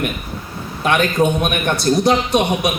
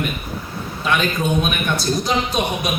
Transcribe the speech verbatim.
তারেক রহমানের কাছে উদাত্ত আহ্বান